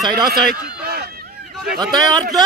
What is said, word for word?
Offside, offside. Attay artık.